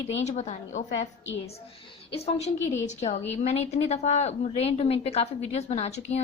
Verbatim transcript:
Range बतानी of F is, इस function की रेंज क्या होगी। मैंने इतनी दफ़ा रेंज डोमेन पे काफ़ी वीडियोस बना चुकी हूँ,